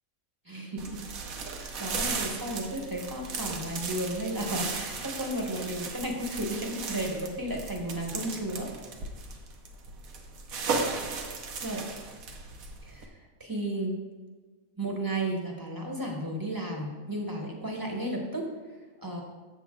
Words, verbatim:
Đó, thì sau bố mới thấy con thỏ ngoài đường hay là các con vật của mình cái này không thử đi để có khi lại thành một nàng công chúa. Rồi. Thì một ngày là bà lão giả vờ đi làm nhưng bà lại quay lại ngay lập tức. Ờ,